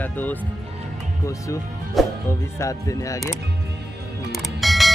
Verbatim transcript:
दोस्त कोसू वो भी साथ देने आगे।